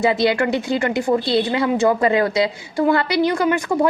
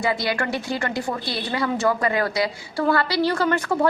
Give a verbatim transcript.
जाती है, twenty three twenty four की एज में हम जॉब कर रहे होते हैं, तो वहाँ पे न्यू कमर्स को बहुत